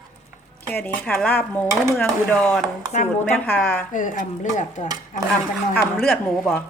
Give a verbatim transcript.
แค่นี้ค่ะลาบหมูเมืองอุดรสูตรแม่พาเอออ่ำเลือดตัวอ่ำอ่ำเลือดหมูบอก